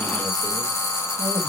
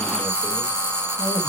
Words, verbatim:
Oh.